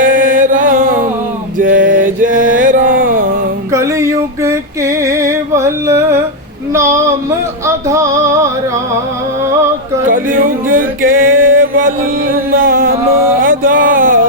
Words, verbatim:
राम जय जय राम। कलयुग केवल नाम आधारा, कलयुग केवल नाम आधारा।